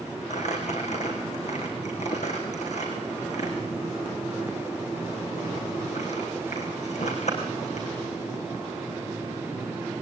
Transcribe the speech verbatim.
(no speech)